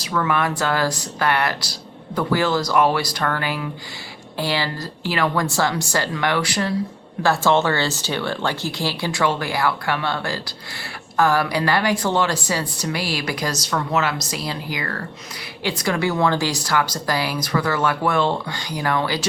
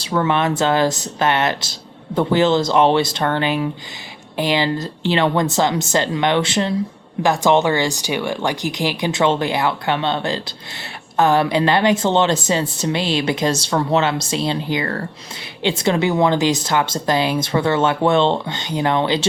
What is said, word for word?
reminds us that the wheel is always turning, and, you know, when something's set in motion, that's all there is to it. Like, you can't control the outcome of it. Um, and that makes a lot of sense to me, because from what I'm seeing here, it's going to be one of these types of things where they're like, well, you know, it just